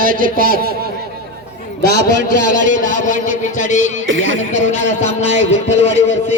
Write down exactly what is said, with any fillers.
पाच दहा पॉईंटची आघाडी दहा पॉईंटची पिछाडी यानंतर होणारा सामना आहे विठ्ठलवाडी वर्सेस